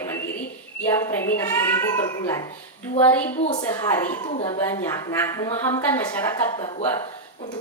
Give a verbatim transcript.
Mandiri yang premi enam puluh ribu per bulan. dua ribu sehari itu nggak banyak. Nah, memahamkan masyarakat bahwa untuk